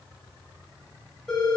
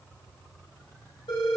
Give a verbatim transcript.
(no speech)